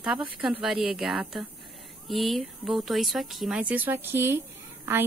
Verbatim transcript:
Tava ficando variegata e voltou isso aqui, mas isso aqui ainda